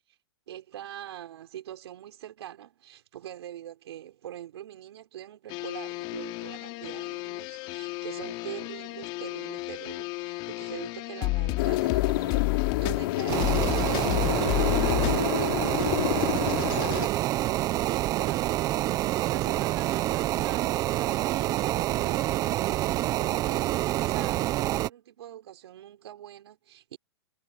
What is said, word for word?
esta situación muy cercana, porque debido a que, por ejemplo, mi niña estudia en un preescolar, una cantidad de niños que son terribles, terribles, terribles, entonces he visto que la un tipo de educación nunca buena y